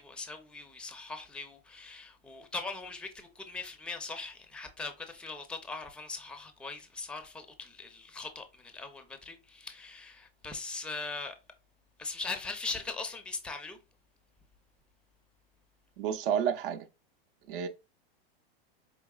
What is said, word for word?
واسوي ويصحح لي و... وطبعا هو مش بيكتب الكود مية في المية صح، يعني حتى لو كتب فيه غلطات اعرف انا اصححها كويس، بس اعرف القط الخطأ من الاول بدري. بس بس مش عارف هل في شركات اصلا بيستعملوه. بص اقول لك حاجه،